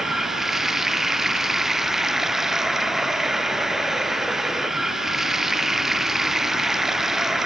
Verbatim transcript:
(no speech)